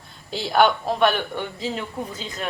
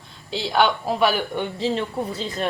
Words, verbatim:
et ah, on va le, euh, bien le couvrir